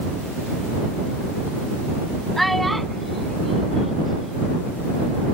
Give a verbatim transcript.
Alright.